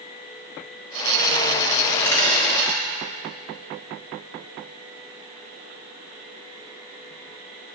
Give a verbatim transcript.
(no speech)